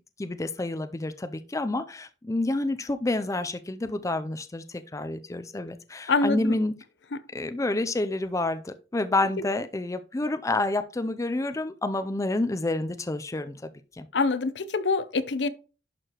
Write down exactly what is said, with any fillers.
gibi de sayılabilir tabii ki ama, ımm, yani, çok benzer şekilde bu davranışları tekrar ediyoruz, evet. Anladım. Annemin, Hı. eee, böyle şeyleri vardı ve ben Peki de, eee, yapıyorum, aaa, yaptığımı görüyorum ama bunların üzerinde çalışıyorum tabii ki. Anladım. Peki bu epigenetik